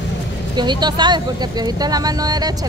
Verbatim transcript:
Piojito sabe porque Piojito es la mano derecha